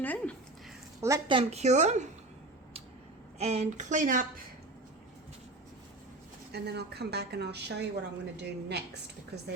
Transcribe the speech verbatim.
Let them cure and clean up, and then I'll come back and I'll show you what I'm going to do next, because they're